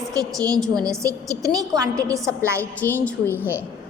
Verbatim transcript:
के चेंज होने से कितनी क्वांटिटी सप्लाई चेंज हुई है।